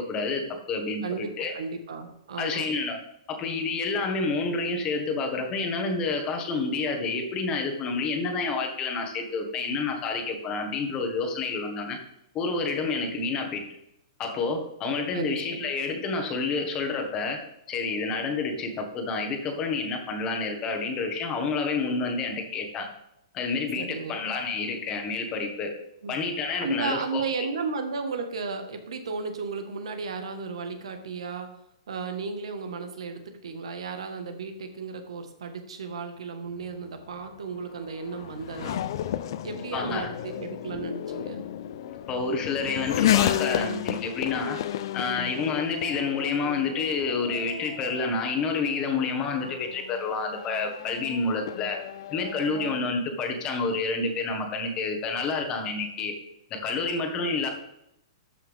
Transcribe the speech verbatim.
கூடாது தப்பு அப்படின்னு கண்டிப்பா, சொல்லிட்டு, கண்டிப்பா. அது ஆமா. செய்யணும்டா. அப்ப இது எல்லாமே மூன்றையும் சேர்த்து பார்க்குறப்ப, என்னால இந்த காசுல முடியாதே! எப்படி நான் இது பண்ண முடியும்? என்னதான் என் வாழ்க்கையில நான் சேர்த்து வைப்பேன்? என்ன நான் சாதிக்க போறேன்? அப்படின்ற ஒரு யோசனைகள் வந்தோனே, ஒரு வருடம் எனக்கு வீணா போயிட்டு. அப்போ அவங்கள்ட்ட இந்த சரிங்க. விஷயங்கள எடுத்து நான் சொல்லு சொல்றப்ப, "சரி இது நடந்துருச்சு, தப்பு தான். இதுக்கப்புறம் நீ என்ன பண்ணலான்னு இருக்க?" அப்படின்ற விஷயம் அவங்களாவே முன் வந்து என்ட்ட கேட்டாங்க. அது மாரி பிடெக் சரிங்க. பண்ணலான்னு இருக்கேன், மேல் படிப்பு. பண்ணிட்டேன்னா எனக்கு அந்த நல்ல அந்த ஸ்கோப் இருக்கு. எண்ணம் வந்து உங்களுக்கு எப்படி தோணுச்சு? உங்களுக்கு முன்னாடி யாராவது ஒரு வழிகாட்டியா, அ நீங்களே உங்க மனசுல எடுத்துக்கிட்டீங்களா? யாராவது அந்த பிடெக்குங்கிற கோர்ஸ் படிச்சு வாழ்க்கையில முன்னேறுனத பார்த்து உங்களுக்கு அந்த எண்ணம் வந்ததா? எப்படி அந்த கண்டிப்பாங்க. ஒரு தேர்ந்தெடுக்கலாம்னு நெனச்சீங்க? இப்போ ஒரு சிலரை வந்துட்டு பார்க்க ஆரம்பிச்சேன். எப்படின்னா, அ இவங்க வந்துட்டு இதன் மூலியமா வந்துட்டு ஒரு வெற்றி பெறலன்னா, இன்னொரு விகிதம் மூலியமா வந்துட்டு வெற்றி பெறலாம். அது ப கல்வியின் மூலத்துல. இது மாரி கல்லூரி ஒண்ணு வந்துட்டு படிச்சாங்க ஒரு இரண்டு பேர் நம்ம கண்ணுக்கு எதுக்க. நல்லா இருக்காங்க இன்னைக்கு. இந்த கல்லூரி மட்டும் இல்ல.